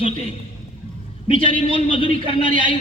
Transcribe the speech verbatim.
होते. बिचारी मोलमजुरी करणारी आई